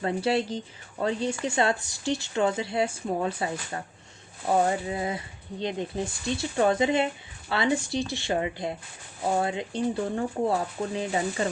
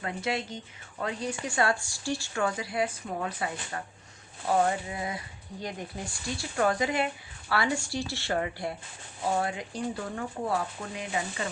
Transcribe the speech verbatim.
बन जाएगी। और ये इसके साथ स्टिच ट्राउज़र है स्मॉल साइज़ का, और ये देख लें स्टिच ट्राउज़र है, अनस्टिच शर्ट है, और इन दोनों को आपको ने डन कर